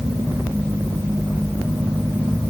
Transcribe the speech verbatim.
(no speech)